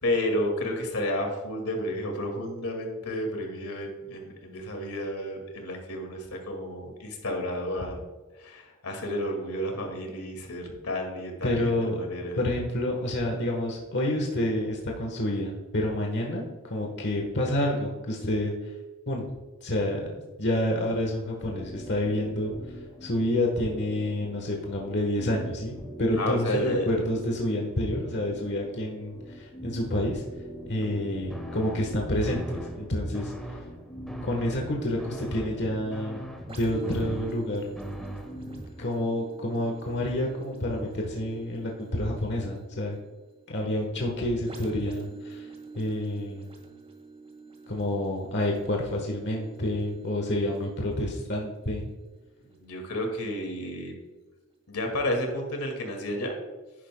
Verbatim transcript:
pero creo que estaría full deprimido, profundamente deprimido en, en, en esa vida en la que uno está como instaurado a, a ser el orgullo de la familia y ser tal y de tal y de tal Pero, manera. por ejemplo, o sea, digamos, hoy usted está con su vida, pero mañana como que pasa algo, que usted, bueno, o sea, ya ahora es un japonés, está viviendo su vida, tiene, no sé, pongámosle diez años, ¿sí? Pero Ah, o todos sea, sus ya, ya. recuerdos de su vida anterior, o sea, de su vida aquí en, en su país, eh, como que están presentes. Entonces, con esa cultura que usted tiene ya de otro lugar, ¿Cómo, cómo, cómo haría como para meterse en la cultura japonesa? O sea, habría un choque, se podría eh, como adecuar fácilmente o sería muy protestante. Yo creo que ya para ese punto en el que nací allá,